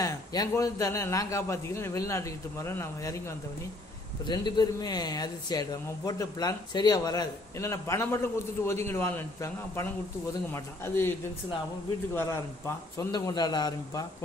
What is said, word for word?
என் குழந்தை தானே நான் காப்பாற்றிக்கிறேன், வெளிநாட்டுக்கிட்டு போகிறேன். நம்ம இறங்கி வந்தவனே இப்போ ரெண்டு பேருமே அதிர்ச்சி ஆகிடுவாங்க. அவன் போட்ட பிளான் சரியாக வராது. என்னென்ன பணம் மட்டும் கொடுத்துட்டு ஒதுங்கிடுவான்னு நினைப்பாங்க. அவன் பணம் கொடுத்து ஒதுங்க மாட்டான். அது டென்ஷன் ஆகும். வீட்டுக்கு வர ஆரம்பிப்பான், சொந்தம் கொண்டாட ஆரம்பிப்பான்.